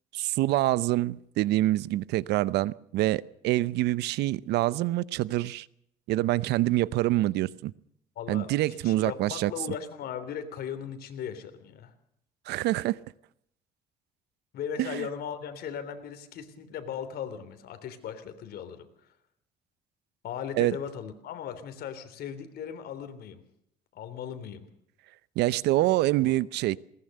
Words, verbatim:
Su lazım dediğimiz gibi tekrardan ve ev gibi bir şey lazım mı? Çadır ya da ben kendim yaparım mı diyorsun? Yani Valla direkt mi hiç yapmakla uzaklaşacaksın? uğraşmam abi. Direkt kayanın içinde yaşarım ya. Ve mesela yanıma alacağım şeylerden birisi kesinlikle balta alırım mesela. Ateş başlatıcı alırım. Alet edevat Evet. alırım. Ama bak mesela şu sevdiklerimi alır mıyım? Almalı mıyım? Ya işte o en büyük şey.